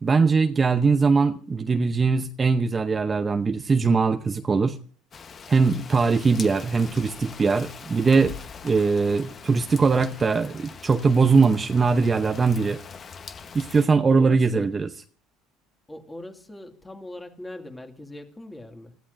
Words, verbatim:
Bence geldiğin zaman gidebileceğimiz en güzel yerlerden birisi Cumalı Kızık olur. Hem tarihi bir yer hem turistik bir yer. Bir de e, turistik olarak da çok da bozulmamış nadir yerlerden biri. İstiyorsan oraları gezebiliriz. O orası tam olarak nerede? Merkeze yakın bir yer mi?